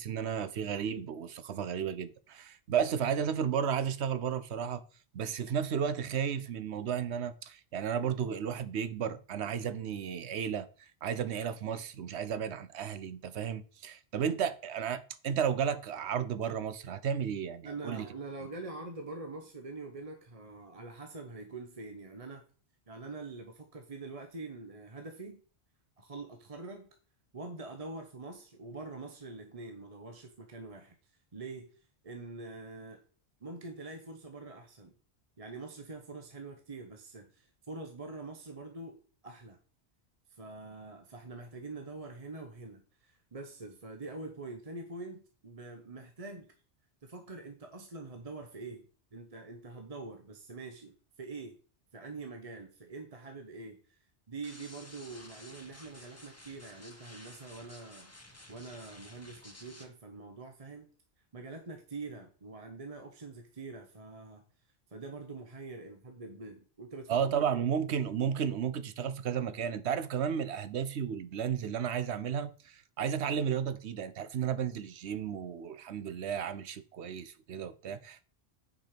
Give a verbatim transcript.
ان انا في غريب والثقافه غريبه جدا. بس فعايز اسافر بره، عايز اشتغل بره بصراحه. بس في نفس الوقت خايف من موضوع ان انا، يعني انا برضو الواحد بيكبر، انا عايز ابني عيله، عايز ابني عيله في مصر ومش عايز ابعد عن اهلي، انت فاهم. طب انت انا انت لو جالك عرض بره مصر هتعمل ايه يعني؟ قول لي انا كده. انا لو جالي عرض بره مصر بيني وبينك ه... على حسب هيكون فين. يعني انا يعني انا اللي بفكر فيه دلوقتي إن هدفي أخل... اتخرج وابدا ادور في مصر وبره مصر الاتنين، ما ادورش في مكان واحد. ليه؟ ان آه، ممكن تلاقي فرصة بره احسن. يعني مصر فيها فرص حلوة كتير، بس فرص بره مصر برضو احلى. ف... فاحنا محتاجين ندور هنا وهنا. بس فدي اول بوينت. تاني بوينت، محتاج تفكر انت اصلا هتدور في ايه. انت انت هتدور بس ماشي في ايه، في انهي مجال، في انت حابب ايه. دي دي برضو معلومة، اللي احنا مجالاتنا كتيرة. يعني انت هندسة وانا وانا مهندس كمبيوتر، فالموضوع فاهم. مجالاتنا كتيرة وعندنا اوبشنز كتيرة. ف فده برضو محير الى حد ما. وانت اه بتفكر طبعا، برضو. ممكن ممكن ممكن تشتغل في كذا مكان. انت عارف كمان من اهدافي والبلانز اللي انا عايز اعملها، عايز اتعلم رياضه جديده. انت عارف ان انا بنزل الجيم والحمد لله عامل شيب كويس وكده وبتاع.